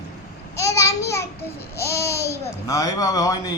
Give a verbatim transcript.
এর আমি রাখতেছি এইভাবে না এইভাবে হয়নি